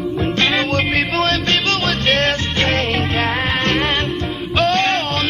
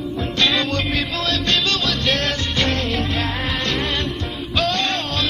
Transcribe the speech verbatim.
When people were people and people were just plain kind. Oh